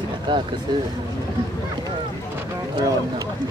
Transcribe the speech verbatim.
Kakası. Bravo.